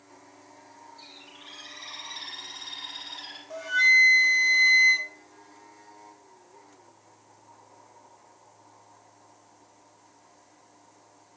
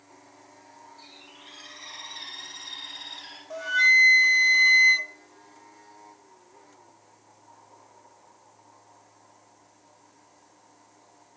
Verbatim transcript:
(no speech)